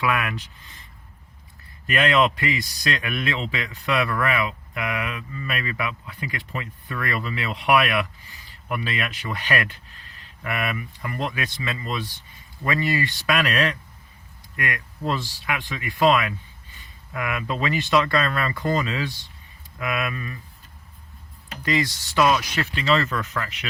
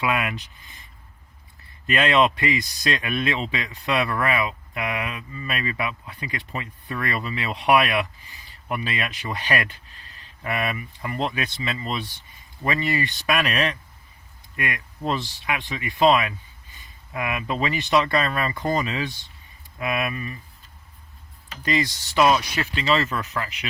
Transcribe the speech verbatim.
flange. The A R Ps sit a little bit further out, uh, maybe about, I think it's zero point three of a mil higher on the actual head. Um, and what this meant was, when you span it, it was absolutely fine. Uh, but when you start going around corners, um, these start shifting over a fraction.